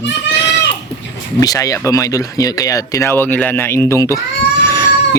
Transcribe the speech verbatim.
Bisaya pa mga idol, kaya tinawag nila na indong to.